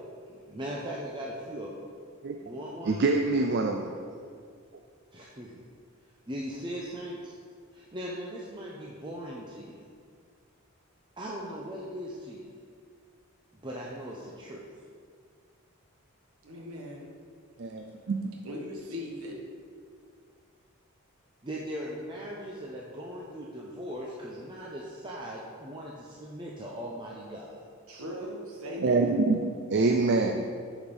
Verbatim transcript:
Matter of fact, I got a few of them. One, one. He gave me one of them. Yeah, you see it, saints? Now, now, this might be boring to you. I don't know what it is to you, but I know it's the truth. Amen. Amen. We receive it. That there are marriages that have gone through divorce because neither side wanted to submit to Almighty God. True. Amen. Amen.